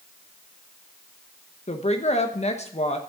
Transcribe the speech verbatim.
So bring her up next watt.